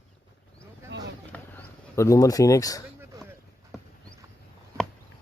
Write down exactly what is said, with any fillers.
Pradyuman Phoenix